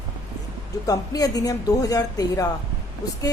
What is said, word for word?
जो कंपनी अधिनियम दो हज़ार तेरह उसके